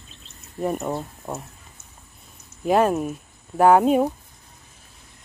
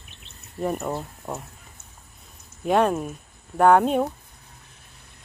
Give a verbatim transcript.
Yan, oh. Oh. Yan. Dami, oh.